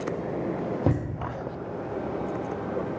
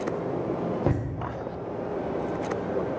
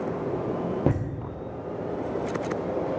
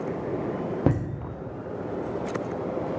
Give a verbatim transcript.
(no speech)